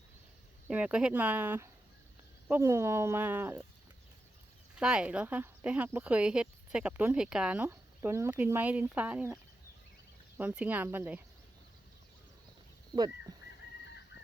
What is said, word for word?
เดี๋ยวแม่ก็เฮ็ดมาพวกงูมาไล่แล้วค่ะแต่ฮักบ่เคยเฮ็ดใส่กับต้นเพกาเนาะต้นมะกรินไม้ดินฟ้านี่แหละความสวยงามปานใดเบิด